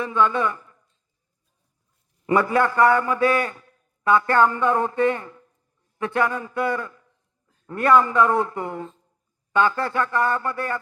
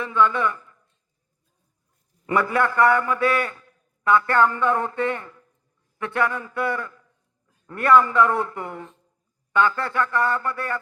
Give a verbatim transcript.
झालं मधल्या काळामध्ये तात्या आमदार होते, त्याच्यानंतर मी आमदार होतो. तात्याच्या काळामध्ये